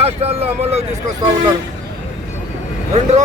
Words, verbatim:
రాష్ట్రాల్లో అమల్లోకి తీసుకొస్తా ఉన్నారు. రెండు